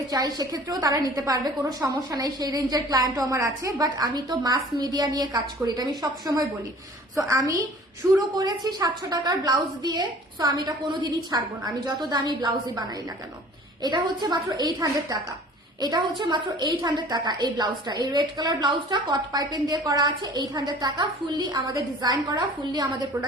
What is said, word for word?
চাই সেক্ষেত্রেও তারা নিতে পারবে, কোনো সমস্যা নাই, সেই রেঞ্জের ক্লায়েন্টও আমার আছে। বাট আমি তো মাস মিডিয়া নিয়ে কাজ করি, এটা আমি সবসময় বলি। সো আমি শুরু করেছি সাতশো টাকার ব্লাউজ দিয়ে, সো আমি এটা কোনোদিনই ছাড়বো না, আমি যত দামি ব্লাউজই বানাই না কেন। এটা হচ্ছে মাত্র এইট হান্ড্রেড টাকা, এটা হচ্ছে মাত্র এইট হান্ড্রেড টাকা। এই ব্লাউজটা, এই রেড কালার ব্লাউজটা কট পাইপিং দিয়ে করা আছে, এইট হান্ড্রেড টাকা, ফুললি আমাদের ডিজাইন করা, ফুললি আমাদের